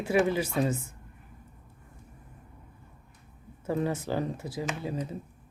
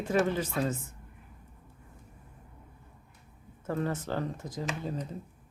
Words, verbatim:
getirebilirsiniz. Tam nasıl anlatacağım bilemedim.